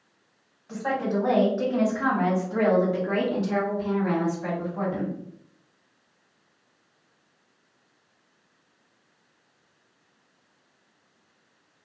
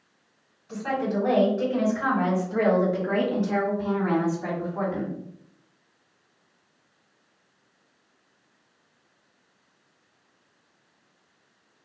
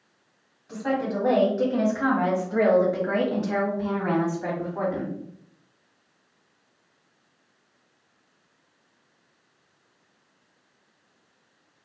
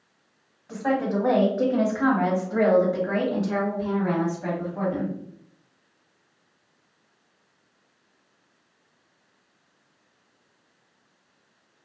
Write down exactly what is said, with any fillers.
Despite the delay, Dick and his comrades thrilled at the great and terrible panorama spread before them.